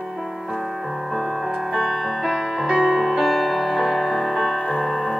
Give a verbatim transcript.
(no speech)